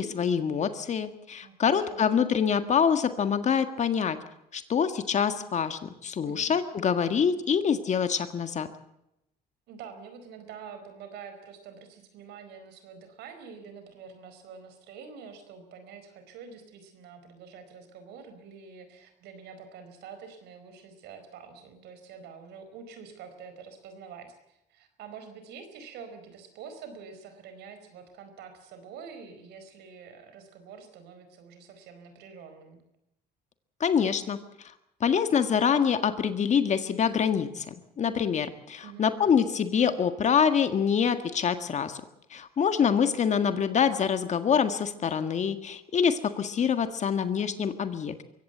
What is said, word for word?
свои эмоции. Короткая внутренняя пауза помогает понять, что сейчас важно — слушать, говорить или сделать шаг назад. Да, мне вот иногда помогает просто обратить внимание на свое дыхание или, например, на свое настроение, чтобы понять, хочу я действительно продолжать разговор или для меня пока достаточно и лучше сделать паузу. Ну, то есть я, да, уже учусь как-то это распознавать. А может быть, есть еще какие-то способы сохранять вот контакт с собой, если разговор становится уже совсем напряженным? Конечно, полезно заранее определить для себя границы. Например, Мгм. напомнить себе о праве не отвечать сразу. Можно мысленно наблюдать за разговором со стороны или сфокусироваться на внешнем объекте.